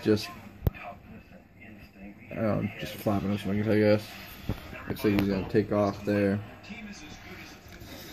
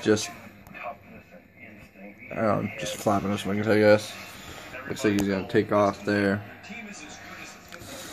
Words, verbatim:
just, I don't know, just flapping his wings, I guess. Looks like he's gonna take off there.